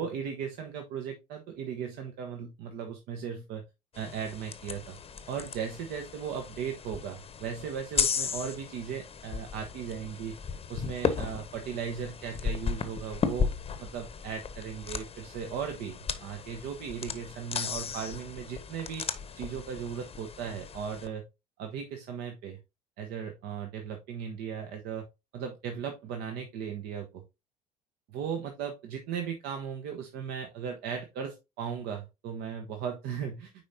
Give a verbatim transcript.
वो इरिगेशन का प्रोजेक्ट था, तो इरिगेशन का मतल मतलब उसमें सिर्फ़ अ, ऐड मैं किया था। और जैसे-जैसे वो अपडेट होगा, वैसे-वैसे उसमें और भी चीज़ें अ, आती जाएँगी। उसमें अ, फर्टिलाइज़र क्या-क्या यूज़ होगा वो मतलब ऐड करेंगे, फिर से और भी आगे जो भी इरिगेशन में और फार्मिंग में जितने भी चीज़ों का ज़रूरत होता है। और अभी के समय पे as a a, developing India as a मतलब डेवलप्ड बनाने के लिए इंडिया को, वो मतलब जितने भी काम होंगे उसमें मैं अगर ऐड कर स पाऊँगा, तो मैं बहुत